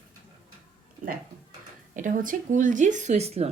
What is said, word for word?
দেখো এটা হচ্ছে কুলজি সুইস লোন।